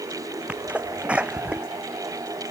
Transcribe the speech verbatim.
(no speech)